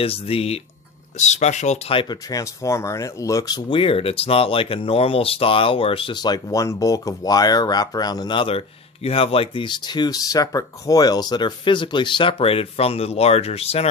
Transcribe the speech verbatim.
is the special type of transformer, and it looks weird. It's not like a normal style where it's just like one bulk of wire wrapped around another. You have like these two separate coils that are physically separated from the larger center